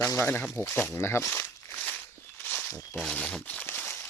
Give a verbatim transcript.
ตั้งไว้นะครับหกกล่องนะครับหกกล่องนะครับ